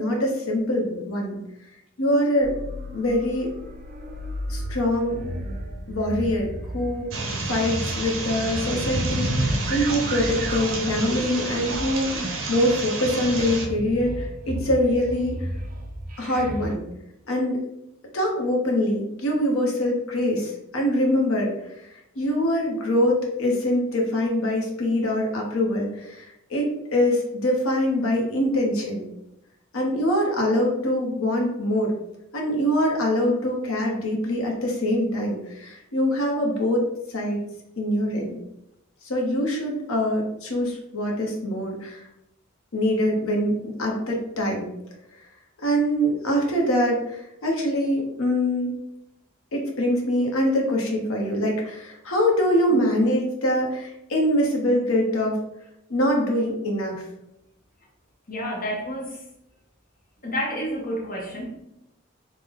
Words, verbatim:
not a simple one. You are a very strong warrior who fights with the society and who protect their family and who more focus on their career. It's a really hard one. And talk openly, give yourself grace, and remember your growth isn't defined by speed or approval, it is defined by intention. And you are allowed to want more, and you are allowed to care deeply at the same time. You have a both sides in your end. So you should uh, choose what is more needed when at the time. And after that, actually, mm it brings me another question for you. Like, how do you manage the invisible guilt of not doing enough? Yeah, that was that is a good question.